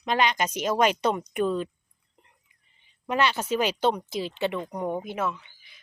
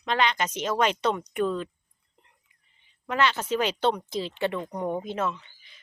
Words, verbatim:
มะระกะสิเอาไว้ต้มจืดมะระกะสิไว้ต้มจืดกระดูกหมูพี่น้อง